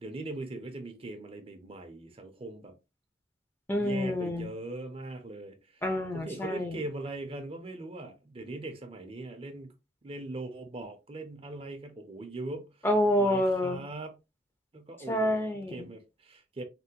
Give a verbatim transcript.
เดี๋ยวนี้ในมือถือก็จะมีเกมอะไรใหม่ๆสังคมแบบอืแยกไปเยมอะมากเลยอ่าผมเห็นใช่เขาเล่นเกมอะไรกันก็ไม่รู้อ่ะเดี๋ยวนี้เด็กสมัยนี้อะเล่นเล่นโลบอกเล่นอะไรกันโอ้โหเยอะโอ้ไมครับแล้วก็โอ้ใช่เกมแบบเกม